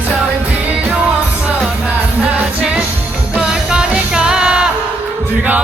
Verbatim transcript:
całym dniu osobna na dziś, tylko nikah.